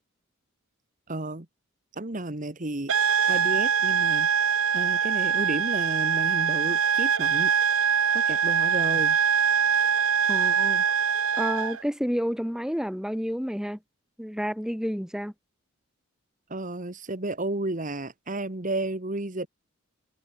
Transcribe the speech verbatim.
Ờ, tấm nền này thì I-P-S nhưng mà, ờ, cái này ưu điểm là màn hình bự, chip mạnh, có card đồ họa rồi. Ồ, ờ, cái xê pê u trong máy là bao nhiêu á mày ha? RAM với ghi làm sao? Ờ, xê pê u là a em đê Ryzen